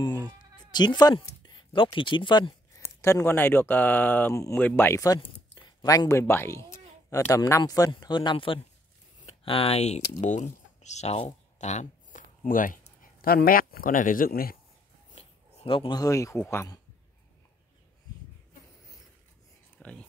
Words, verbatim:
chín phân, gốc thì chín phân, thân con này được uh, mười bảy phân, vanh mười bảy, uh, tầm năm phân, hơn năm phân, hai, bốn, sáu, tám, mười, thân mét, con này phải dựng lên, gốc nó hơi khủ khoằm. Đấy.